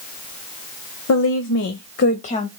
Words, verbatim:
Believe me, good Count